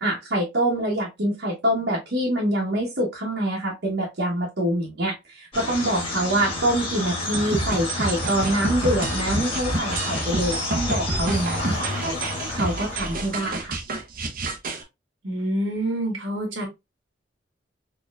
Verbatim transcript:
อะ ไข่ต้ม เราอยากกินไข่ต้มแบบที่มันยังไม่สุกข้างในอะค่ะ เป็นแบบยางมะตูม อย่างเงี้ย ก็ต้องบอกเขาว่า "ต้มกี่นาที ใส่ไข่ตอนน้ำเดือดนะ ไม่ใช่ใส่ไข่ไปเลย" ต้องบอกเขาอย่างงั้นค่ะ เขา เขาก็ทำให้ได้ค่ะ อืม เขาจะ